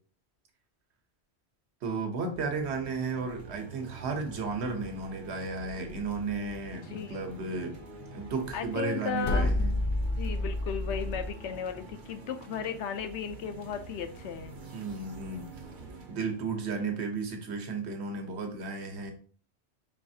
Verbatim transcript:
तो बहुत प्यारे गाने हैं और आई थिंक हर जॉनर में इन्होंने गाया है। इन्होंने जी। मतलब दुख आई भरे थिंक गाने गाए हैं। जी, बिल्कुल वही मैं भी कहने वाली थी कि दुःख भरे गाने भी इनके बहुत ही अच्छे हैं। हम्म हम्म। दिल टूट जाने पे भी सिचुएशन पे इन्होंने बहुत गाए हैं।